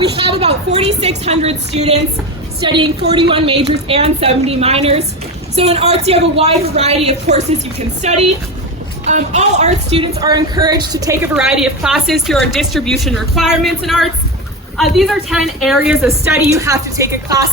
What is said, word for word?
We have about forty-six hundred students studying forty-one majors and seventy minors. So in arts, you have a wide variety of courses you can study. Um, all arts students are encouraged to take a variety of classes through our distribution requirements in arts. Uh, these are ten areas of study you have to take a class